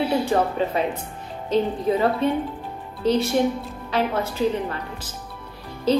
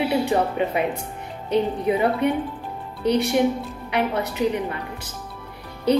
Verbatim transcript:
job profiles in European, Asian and Australian markets.